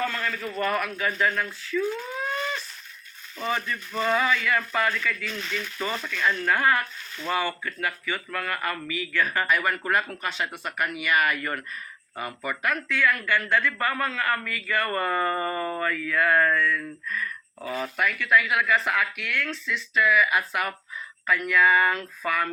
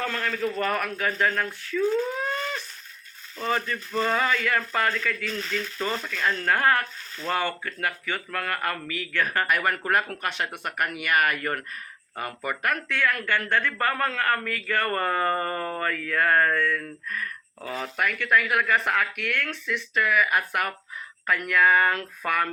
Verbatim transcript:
Mga amigo, wow, ang ganda ng shoes. O, diba? Yan, para kay Dingding to, sa aking anak. Wow, cute na cute, mga amiga. Aywan ko lang kung kasya to sa kanya, yun. Importante, ang ganda, diba, mga amiga? Wow, ayan. O, thank you, thank you talaga sa aking sister at sa kanyang family.